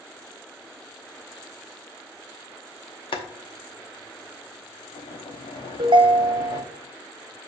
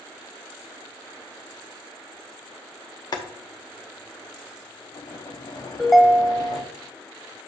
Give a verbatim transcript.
(no speech)